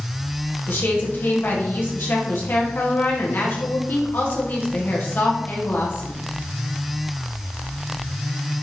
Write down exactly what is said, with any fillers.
The shades obtained by the use of Scheffler's hair colorine or natural looking also leaves the hair soft and glossy.